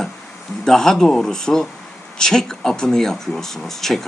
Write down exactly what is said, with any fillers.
Daha doğrusu check-up'ını yapıyorsunuz. Check-up.